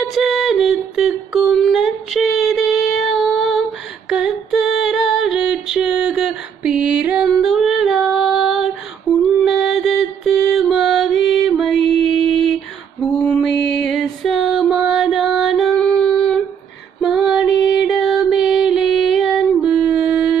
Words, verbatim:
ஜனத்துக்கும் நற்செய்தியாம் கர்த்தரால் இரட்சகர் பிறந்துள்ளார். உன்னதத்து மகிமை பூமியில் சமாதானம் மானிட